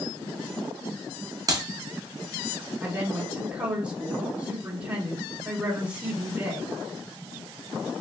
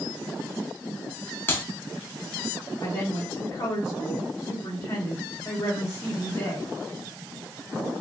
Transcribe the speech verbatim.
I then went to the colored school superintendent by Reverend Stephen Bay.